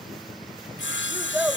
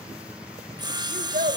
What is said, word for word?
You go.